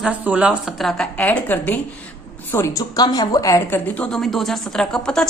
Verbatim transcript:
सोलह और सत्रह का ऐड कर दें, सॉरी जो कम है वो ऐड कर दे तो हमें दो हज़ार सत्रह का पता